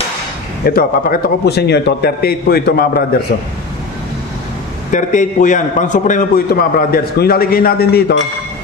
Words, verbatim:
Ito, papakita ko po sa inyo ito. thirty-eight po ito mga brothers. Oh. thirty-eight po yan. Pang supremo po ito mga brothers. Kung ilalagay natin dito,